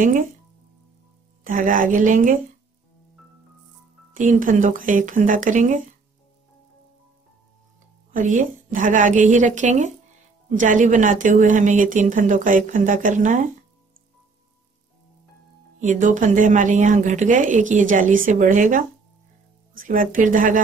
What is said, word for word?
लेंगे, धागा आगे लेंगे, तीन फंदों का एक फंदा करेंगे और ये धागा आगे ही रखेंगे। जाली बनाते हुए हमें ये तीन फंदों का एक फंदा करना है। ये दो फंदे हमारे यहाँ घट गए, एक ये जाली से बढ़ेगा, उसके बाद फिर धागा